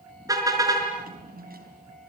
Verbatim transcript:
(no speech)